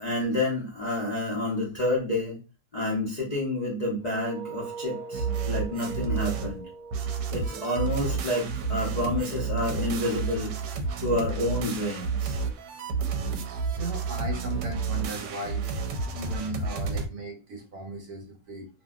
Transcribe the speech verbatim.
And then uh, uh, on the third day, I'm sitting with the bag of chips like nothing happened. It's almost like our promises are invisible to our own brains. You know, I sometimes wonder why even uh, like make these promises if we